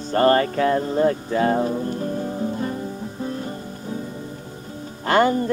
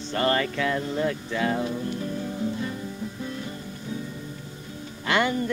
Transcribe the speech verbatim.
so I can look down. And